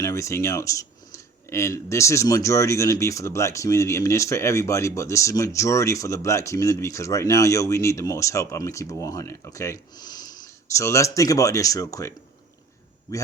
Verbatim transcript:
and everything else. And this is majority going to be for the black community. I mean, it's for everybody, but this is majority for the black community because right now, yo, we need the most help. I'm going to keep it one hundred, okay? So let's think about this real quick.